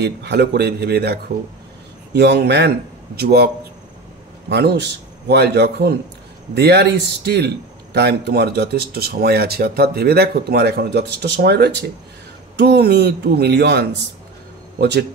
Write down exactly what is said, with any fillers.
ভালো করে ভেবে দেখো। ইয়ং ম্যান, যুবক মানুষ, হোয়াইল যখন দেয়ার ইজ স্টিল টাইম, তোমার যথেষ্ট সময় আছে, অর্থাৎ ভেবে দেখো তোমার এখনো যথেষ্ট সময় রয়েছে। টু মি টু মিলিয়নস বলছে